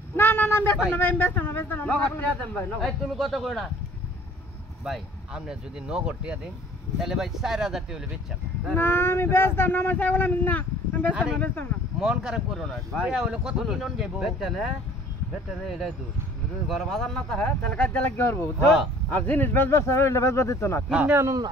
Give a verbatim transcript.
না না না বেচতাম না ভাই আমি বেচতাম না বেচতাম না নগদ টিয়া দেন ভাই এই তুমি কত কই না ভাই আপনি যদি নগদ টিয়া দেন তাহলে ভাই চার হাজার টাকা হলে বেচছাম না আমি বেচতাম না আমার চাই বলা আমি না আমি বেচতাম না বেচতাম না মন খারাপ করো না টিয়া হলে কত কিনন যাইবো বেচছেন না বেচছেন এটাই দূর যদি ঘর বাজার না তা হ্যাঁ তাহলে কাজ লাগবে করব আর জিনিস বেচবা হইলে বেচবা দিত না কিনে আনুন